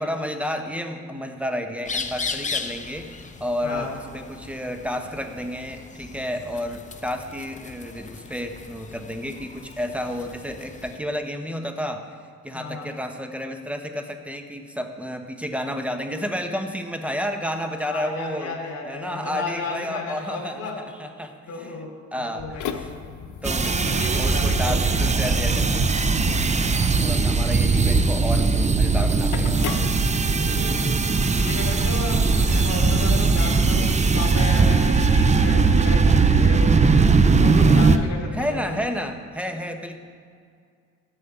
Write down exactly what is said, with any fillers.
बड़ा मज़ेदार, ये मज़ेदार आइडिया है। अंताक्षरी कर लेंगे और हाँ। उस पर कुछ टास्क रख देंगे, ठीक है, और टास्क की उस पर कर देंगे कि कुछ ऐसा हो, जैसे एक तकिए वाला गेम नहीं होता था कि हाँ तकिया ट्रांसफ़र करें, इस तरह से कर सकते हैं कि सब पीछे गाना बजा देंगे, जैसे वेलकम सीन में था यार, गाना बजा रहा है वो, है ना, आदि तो उसको टास्क बस हमारा ये इवेंट को और मज़ेदार बना देगा। है ना है ना है है बिल्कुल।